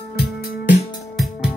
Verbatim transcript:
(no speech)